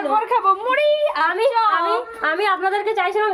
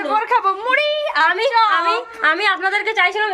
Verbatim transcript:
খাবো মুড়ি। আমি আমি আপনাদেরকে চাইছিলাম